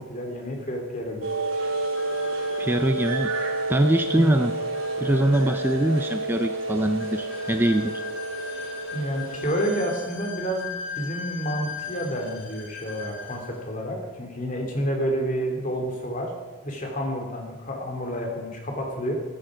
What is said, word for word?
Pierogi mi? Daha önce hiç duymadım. Biraz ondan bahsedebilir misin? Pierogi falan nedir? Ne değildir? Yani Pierogi aslında biraz bizim mantıya benziyor şey olarak, konsept olarak. Çünkü yine içinde böyle bir dolgusu var. Dışı hamurdan, hamurla yapılmış, kapatılıyor.